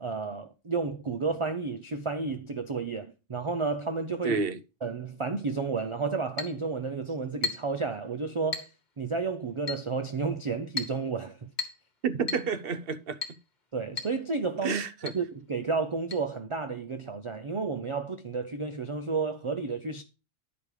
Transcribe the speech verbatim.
呃用谷歌翻译去翻译这个作业，然后呢，他们就会嗯繁体中文，然后再把繁体中文的那个中文字给抄下来。我就说你在用谷歌的时候，请用简体中文。对，所以这个方面是给到工作很大的一个挑战，因为我们要不停的去跟学生说，合理的去